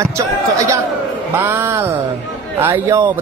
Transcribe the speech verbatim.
Chỗ, chỗ, anh nhá. Ba. Ayo.